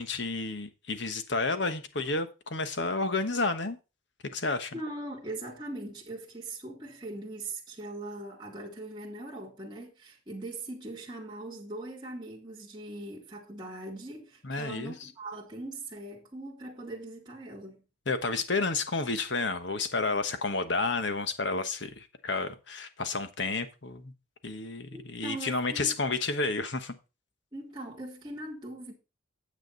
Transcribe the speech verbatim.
gente ir visitar ela, a gente podia começar a organizar, né? O que que você acha? Não, exatamente. Eu fiquei super feliz que ela agora está vivendo na Europa, né? E decidiu chamar os dois amigos de faculdade Não que é ela não isso. fala tem um século para poder visitar ela. Eu tava esperando esse convite, falei, ah, vou esperar ela se acomodar, né? Vamos esperar ela se ficar, passar um tempo. E, e Então, eu finalmente esse fiquei, convite veio. então, eu fiquei na dúvida.